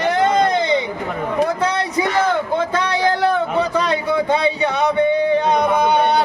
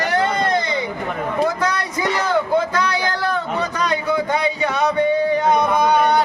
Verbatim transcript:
কোথায় ছিল, কোথায় এলো, কোথায় কোথায় যাবে আবার।